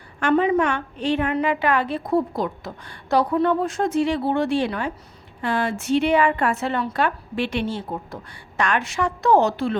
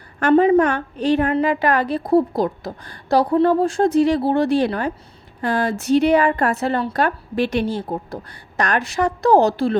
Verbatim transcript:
আমার মা এই রান্নাটা আগে খুব করতো, তখন অবশ্য জিরে গুঁড়ো দিয়ে নয়, জিরে আর কাঁচা লঙ্কা বেটে নিয়ে করতো। তার স্বাদ তো অতুলনীয়।